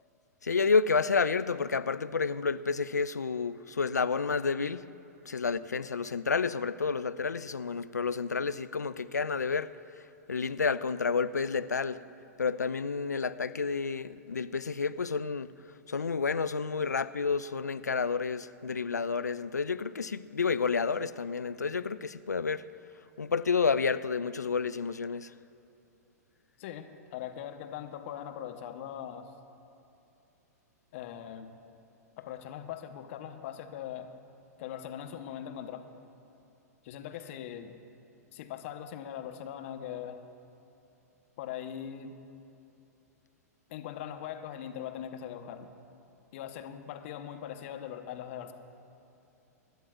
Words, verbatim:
Sí, yo digo que va a ser abierto, porque aparte, por ejemplo, el P S G, su, su eslabón más débil pues, es la defensa. Los centrales, sobre todo, los laterales sí son buenos, pero los centrales sí como que quedan a deber. El Inter al contragolpe es letal, pero también el ataque de, del P S G pues son, son muy buenos, son muy rápidos, son encaradores, dribladores. Entonces yo creo que sí, digo, y goleadores también. Entonces yo creo que sí puede haber un partido abierto de muchos goles y emociones. Sí, habrá que ver qué tanto puedan aprovechar los, eh, aprovechar los espacios, buscar los espacios que, que el Barcelona en su momento encontró. Yo siento que si, si pasa algo similar al Barcelona, que por ahí encuentran los huecos, el Inter va a tener que salir a buscarlo. Y va a ser un partido muy parecido a los de Barcelona.